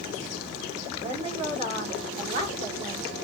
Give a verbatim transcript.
Then they go on the left of him.